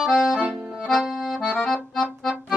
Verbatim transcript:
(no speech)